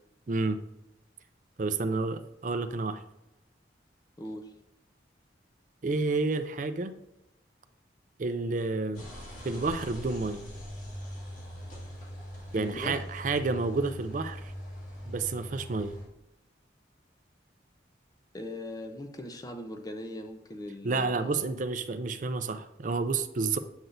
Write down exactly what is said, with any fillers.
امم طب استنى، اقول لك انا واحد. قول. ايه هي الحاجة اللي في البحر بدون مية؟ يعني ح- مركبة. حاجة موجودة في البحر بس ما فيهاش مية. آه ممكن الشعب المرجانية، ممكن ال لا لا، بص انت مش فا... مش فاهمها صح. هو بص بالظبط،